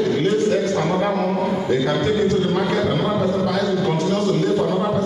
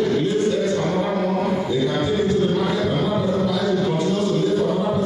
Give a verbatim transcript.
He lives X for another month, they can take it to the market, another person buys it, continues to live for another person.